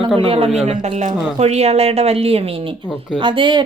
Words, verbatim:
കുഴിയുള്ള മീനുണ്ടല്ലോ, കൊഴിയാളയുടെ വലിയ മീന്, അത്